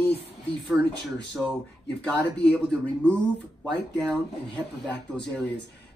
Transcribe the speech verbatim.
the furniture. So you've got to be able to remove, wipe down, and HEPA vac those areas.